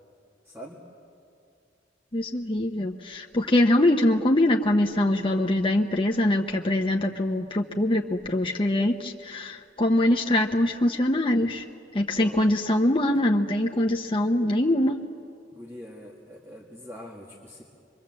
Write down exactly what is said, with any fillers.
sabe? Isso é horrível. Porque realmente não combina com a missão, os valores da empresa, né? O que apresenta para o público, para os clientes, como eles tratam os funcionários. É que sem condição humana, não tem condição nenhuma. Guria, é, é, é bizarro, tipo assim.